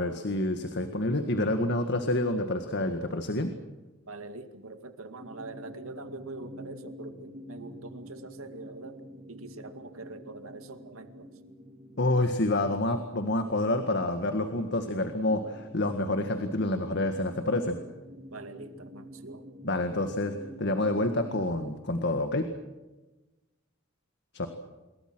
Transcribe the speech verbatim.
A ver si, si está disponible y ver alguna otra serie donde aparezca ella. ¿Te parece bien? Vale, listo, perfecto, hermano. La verdad que yo también voy a buscar eso porque me gustó mucho esa serie, ¿verdad? Y quisiera como que recordar esos momentos. Uy, sí, va, vamos a, vamos a cuadrar para verlo juntos y ver como los mejores capítulos, las mejores escenas, ¿te parece? Vale, listo, hermano, sí, vamos. Vale, entonces te llamo de vuelta con, con todo, ¿ok? Chao.